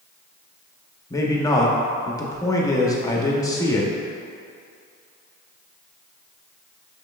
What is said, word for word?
Maybe not, but the point is I didn't see it.